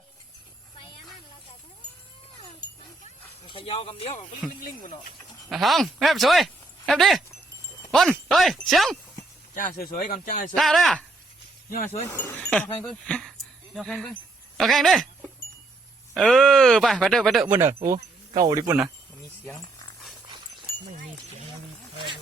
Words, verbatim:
ไปนั่นแล้วกันขยาวคำเดียวก็ลิงลิงหมดเนาะทางแอบสวยแอบดิบอลเลยเสียงจ้าสวยๆก่อนจ้าสวยจ้าได้อะย่อสวยย่อแข่งกันย่อแข่งกันย่อแข่งดิเออไปไปเด้อไปเด้อบุญเด้อโอ้เก่าดิบุญนะมีเสียงไม่มีเสียง